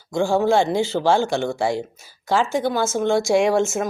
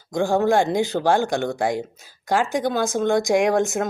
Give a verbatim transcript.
గృహంలో అన్ని శుభాలు కలుగుతాయి. కార్తీక మాసంలో చేయవలసిన